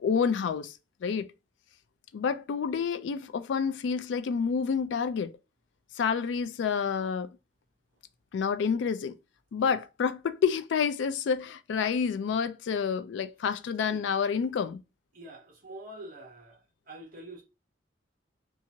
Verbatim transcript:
own house, right? But today if often feels like a moving target. Salaries uh, not increasing, but property prices uh, rise much uh, like faster than our income. Yeah, small. Uh, I will tell you